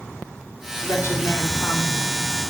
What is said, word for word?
Let the man come.